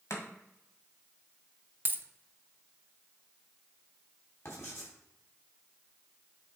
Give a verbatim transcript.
(no speech)